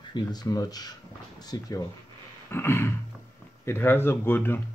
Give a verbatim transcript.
feels much secure. It has a good